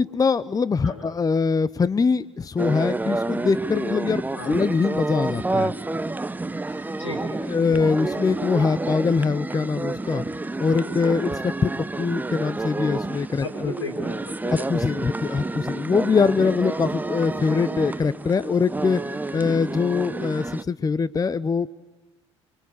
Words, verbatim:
इतना मतलब ह अ, फ़नी शो है कि उसको देखकर मतलब यार अलग ही मज़ा आ जाता है। जी। अ, उसमें एक वो है पागल है, वो क्या नाम है उसका? और एक इंस्पेक्टर पप्पू के नाम से भी है उसमें कैरेक्टर, हप्पू सिंह हप्पू हप्पू सिंह, वो भी यार मेरा मतलब काफ़ी अ, फ़ेवरेट कैरेक्टर है और एक अ, जो अ, सबसे फ़ेवरेट है वो